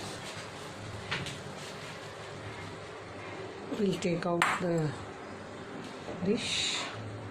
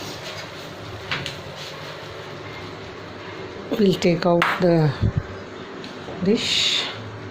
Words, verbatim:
We'll take out the dish.